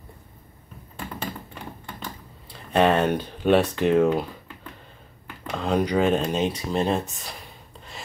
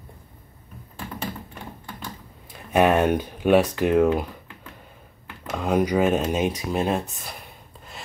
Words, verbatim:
And let's do one hundred eighty minutes.